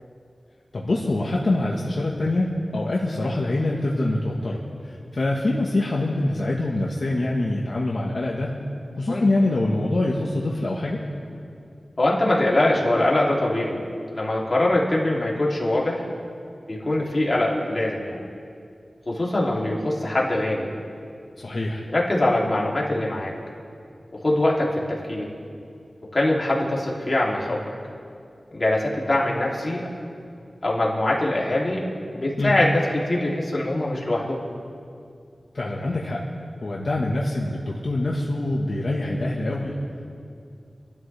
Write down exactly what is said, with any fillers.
طب بُص، هو حتى مع الاستشارة التانية أوقات الصراحة العيلة بتفضل متوترة، ففي نصيحة ممكن تساعدهم نفسيًا يعني يتعاملوا مع القلق ده، خصوصًا يعني لو الموضوع يخص طفل أو حاجة؟ هو أنت ما تقلقش، هو القلق ده طبيعي، لمّا القرار الطبي ما يكونش واضح بيكون في قلق لازم يعني، خصوصًا لمّا بيخُص حد غالي. صحيح. ركّز على المعلومات اللي معاك، وخُد وقتك في التفكير، وكلم حد تثق فيه عن مخاوفك. جلسات الدعم النفسي أو مجموعات الأهالي إمم. بتساعد ناس كتير يحسّوا إن هم مش لوحدهم. فعلًا عندك حق، هو الدعم النفسي من الدكتور نفسه بيريّح الأهل أوي.